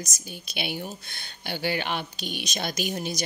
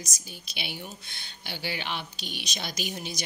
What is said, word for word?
लेके आई हूँ। अगर आपकी शादी होने